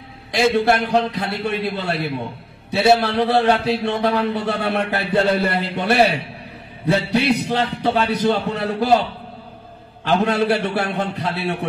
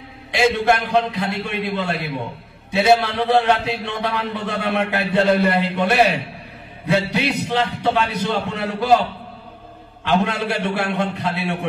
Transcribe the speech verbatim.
এই দোকানখন খালি কৰি দিব লাগিব। তেতিয়া মানুহজন ৰাতি নটামান বজাত আমাৰ কাৰ্যালয়লৈ আহি ক'লে যে ত্ৰিশ লাখ টকা দিছো আপোনালোকক, আপোনালোকে দোকানখন খালি নকৰি